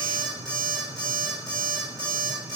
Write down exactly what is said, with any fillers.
(no speech)